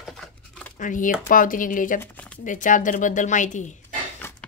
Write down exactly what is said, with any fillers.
आणि ही एक पावती निघली, याच्यात त्या चार्जरबद्दल माहिती.